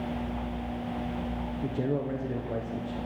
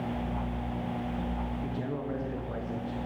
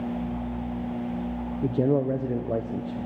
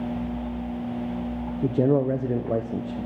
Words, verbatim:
A general resident license.